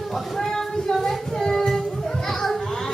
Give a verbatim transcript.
Wat ga je aan met jouw wensen?